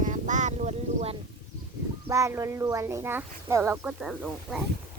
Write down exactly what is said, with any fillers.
นะบ้านล้วนๆบ้านล้วนๆเลยนะเดี๋ยวเราก็จะลงแล้ว